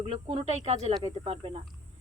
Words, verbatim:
এগুলো কোনোটাই কাজে লাগাইতে পারবে না।